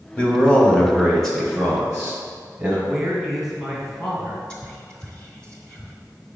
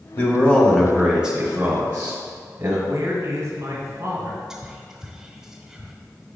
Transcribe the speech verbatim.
We were all in a hurry to be frogs, you know? Where is my father?